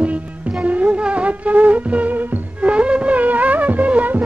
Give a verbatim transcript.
चंदा चमके मन में आग लगा